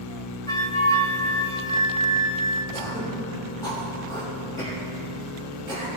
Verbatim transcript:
(no speech)